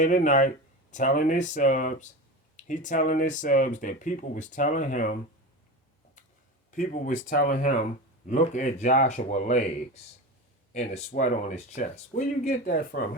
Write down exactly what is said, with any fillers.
tonight telling his subs, he telling his subs that people was telling him, people was telling him, look at Joshua legs and the sweat on his chest. Where you get that from?